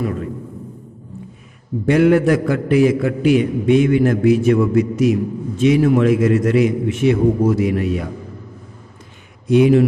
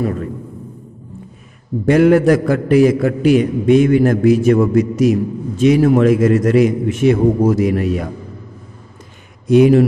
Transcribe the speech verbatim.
ನೋಡ್ರಿ, ಬೆಲ್ಲದ ಕಟ್ಟೆಯ ಕಟ್ಟಿ ಬೇವಿನ ಬೀಜವ ಬಿತ್ತಿ ಜೇನು ಮಳೆಗರಿದರೆ ವಿಷಯ ಹೋಗುವುದೇನಯ್ಯ. ಏನು